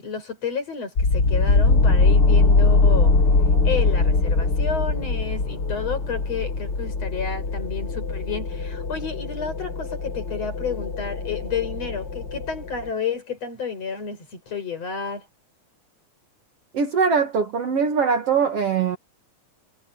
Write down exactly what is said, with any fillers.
los hoteles en los que se quedaron para ir viendo eh, las reservaciones y todo, creo que creo que estaría también súper bien. Oye, y de la otra cosa que te quería preguntar, eh, de dinero, ¿qué, qué tan caro es? ¿Qué tanto dinero necesito llevar? Es barato, Colombia es barato. eh,